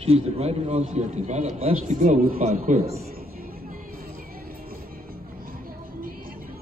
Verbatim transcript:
She's the rider on thirty. Violet last to go with five clear.